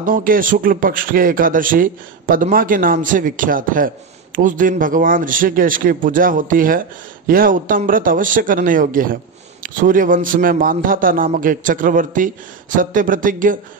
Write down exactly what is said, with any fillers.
के शुक्ल पक्ष के एकादशी पद्मा के नाम से विख्यात है। उस दिन भगवान ऋषिकेश की पूजा होती है। यह उत्तम व्रत अवश्य करने योग्य है। सूर्यवंश में मांधाता नामक एक चक्रवर्ती सत्य प्रतिज्ञ